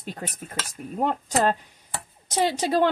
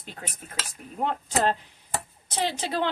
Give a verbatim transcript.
crispy, crispy, crispy. You want uh, to, to go on